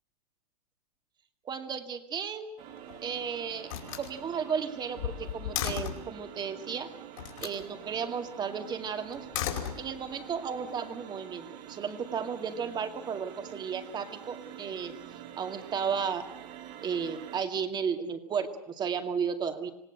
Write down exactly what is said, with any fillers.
Cuando llegué, eh, comimos algo ligero porque como te, como te decía, eh, no queríamos tal vez llenarnos. En el momento aún estábamos en movimiento, solamente estábamos dentro del barco, pero el barco seguía estático, eh, aún estaba eh, allí en el, en el puerto, no se había movido todavía.